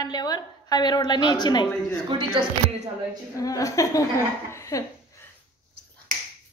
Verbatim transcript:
आणल्यावर highway रोडला न्यायची नाही, स्कूटीच्या स्पीडने चालवायची.